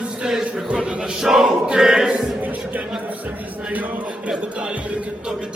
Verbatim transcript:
Приходи на шоу-кейс, відчуття на все не знайомо, я питаю, тобі